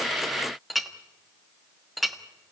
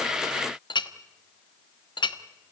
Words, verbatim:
(no speech)